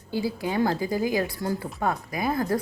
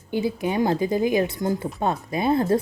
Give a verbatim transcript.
ಇದಕ್ಕೆ ಮಧ್ಯದಲ್ಲಿ ಎರಡು ಸ್ಪೂನ್ ತುಪ್ಪ ಹಾಕಿದೆ. ಅದು